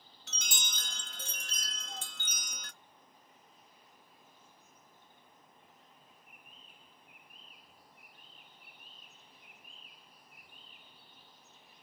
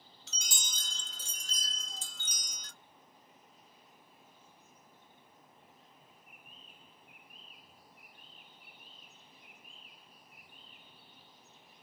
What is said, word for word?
(no speech)